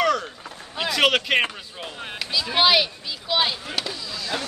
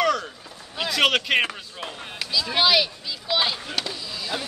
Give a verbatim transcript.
word until the camera's rolling. Be quiet. Be quiet.